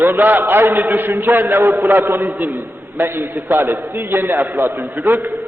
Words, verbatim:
Sonra aynı düşünce neoplatonizme intikal etti, yeni Eflatüncülük.